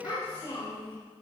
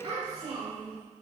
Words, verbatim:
Action!